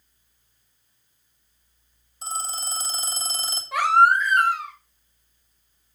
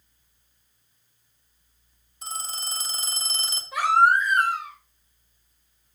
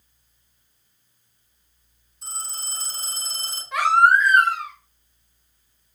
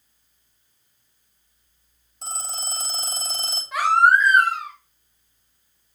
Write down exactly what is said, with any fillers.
(no speech)